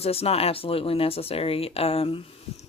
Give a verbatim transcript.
It's not absolutely necessary. Um,